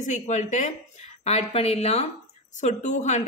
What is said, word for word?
is equal to add பண்ணிடலாம். So two hundred